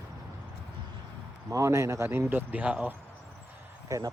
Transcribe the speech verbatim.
Mao na nakanindot diha oh. Kaya